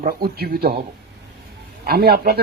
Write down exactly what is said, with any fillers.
আমরা উজ্জীবিত হব। আমি আপনাদের